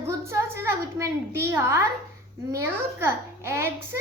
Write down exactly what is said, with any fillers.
Good sources of vitamin D are milk, eggs,